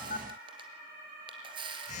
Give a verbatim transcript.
(no speech)